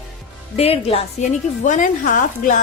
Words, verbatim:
डेढ़ ग्लास यानी कि वन एंड हाफ ग्लास